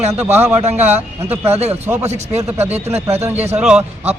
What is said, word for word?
ఎంతో బాహాబాటంగా ఎంతో పెద్ద సూపర్ సిక్స్ పేరుతో పెద్ద ఎత్తున ప్రచారం చేశారో